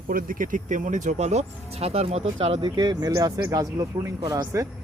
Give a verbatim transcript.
উপরের দিকে ঠিক তেমনই ঝোপালো ছাতার মতো চারিদিকে মেলে আছে, গাছগুলো প্রুনিং করা আছে।